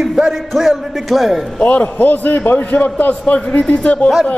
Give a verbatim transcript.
very clearly declared. और होशे भविष्यवक्ता स्पष्ट रीति से बोलता है